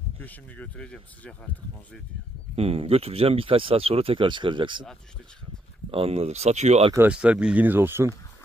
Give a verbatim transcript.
Şimdi götüreceğim, sıcak artık noz ediyor. Hmm, götüreceğim, birkaç saat sonra tekrar çıkaracaksın. Saat üçte çıkar. Anladım. Satıyor arkadaşlar, bilginiz olsun.